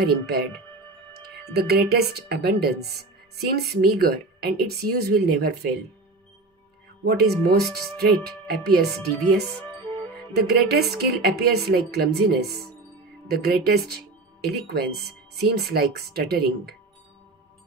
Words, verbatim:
impaired. The greatest abundance seems meager and its use will never fail. What is most straight appears devious. The greatest skill appears like clumsiness. The greatest eloquence seems like stuttering.